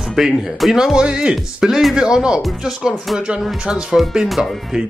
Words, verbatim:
for being here. But you know what it is? Believe it or not, we've just gone through a January transfer bingo, P